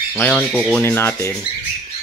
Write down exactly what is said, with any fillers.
Ngayon kukunin natin